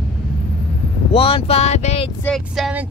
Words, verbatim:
One, five, eight, six, seven.